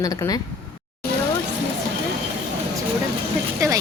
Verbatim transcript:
നടക്കണേ.